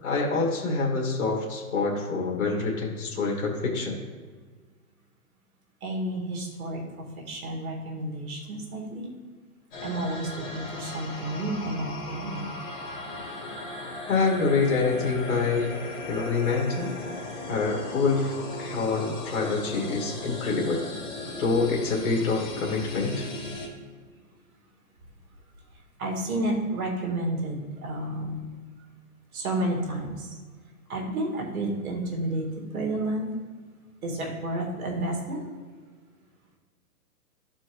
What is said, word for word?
I also have a soft spot for well written historical fiction. Any historical fiction recommendations lately? I'm always looking for something new and engaging. Have you read anything by Hilary Mantel? Her Wolf Hall trilogy is incredible, though it's a bit of commitment. I've seen it recommended um, so many times. I've been a bit intimidated by the length. Is it worth the investment?